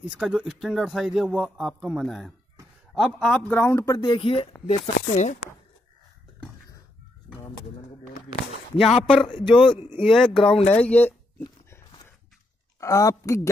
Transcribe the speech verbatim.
इसका जो standard size है वो आपका मना है। अब आप ग्राउंड पर देखिए, देख सकते हैं यहाँ पर जो ये ग्राउंड है, ये आपकी